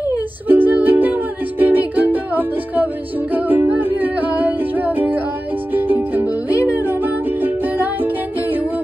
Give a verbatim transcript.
Swings and look down on this baby, go throw off those covers and go rub your eyes, rub your eyes. You can believe it or not, but I can't hear you.